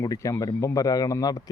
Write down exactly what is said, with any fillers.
കുടിക്കാൻ വരുമ്പം പരാഗണം നടത്തി